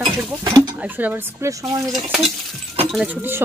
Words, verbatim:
করবো। আইসুর আবার স্কুলের সময় হয়ে যাচ্ছে, মানে ছুটির